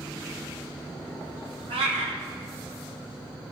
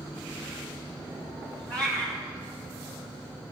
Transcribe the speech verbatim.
(no speech)